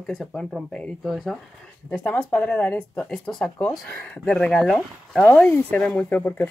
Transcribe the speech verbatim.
que se pueden romper y todo eso. Está más padre dar esto, estos sacos de regalo. Ay, se ve muy feo porque